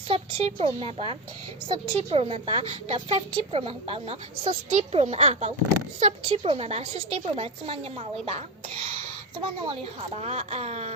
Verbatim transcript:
sub three pro map ba sub three pro map ba da five G pro map ba no sixty pro map ah ba sub three pro map ba sixty pro map ကျမညမလေးပါကျမညမလေးဟာပါအာ